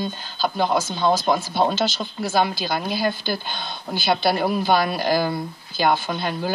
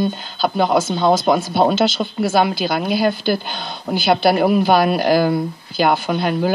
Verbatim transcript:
habe noch aus dem Haus bei uns ein paar Unterschriften gesammelt, die rangeheftet. Und ich habe dann irgendwann ähm, ja, von Herrn Müller